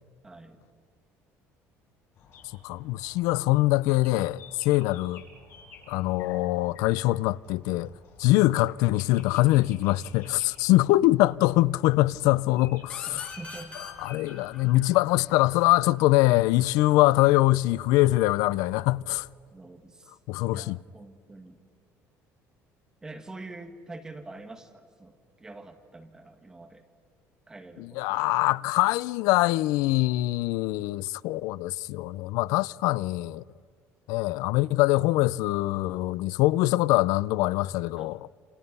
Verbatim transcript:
はい。そっか、牛がそんだけね、聖なる、あのー対象となっていて、自由勝手にしてると初めて聞きまして、すごいなと本当思いました。その、あれがね、道端落ちたら、それはちょっとね、異臭は漂うし、不衛生だよな、みたいな。そうです。恐ろいや、しい。本当に。え、そういう体験とかありましたその、やばかったみたいな、今まで。海外旅いや行で。ー、海外、そうですよね。まあ確かに、ええ、アメリカでホームレスに遭遇したことは何度もありましたけど、